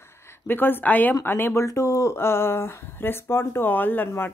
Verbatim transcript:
because I am unable to uh, respond to all anamata.